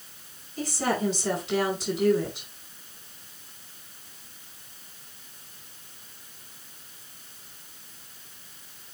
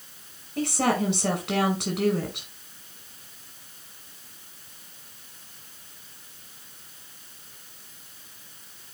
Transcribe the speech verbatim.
He sat himself down to do it.